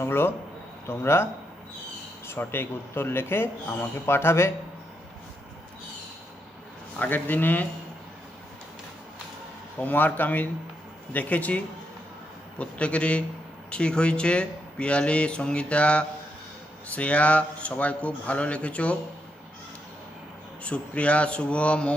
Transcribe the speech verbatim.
প্রশ্নগুলো তোমরা সঠিক উত্তর লিখে আমাকে পাঠাবে। আগের দিনে হোমওয়ার্ক আমি দেখেছি, প্রত্যেকেরই ঠিক হয়েছে। পিয়ালি, সঙ্গীতা, শ্রেয়া সবাই খুব ভালো লিখেছো। সুপ্রিয়া, শুভ,